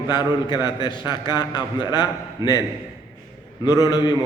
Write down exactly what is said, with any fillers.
দারুল কেরাতের শাখা আপনারা নেন। নুরুল নবী